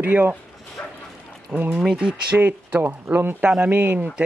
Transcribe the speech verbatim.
Un meticetto lontanamente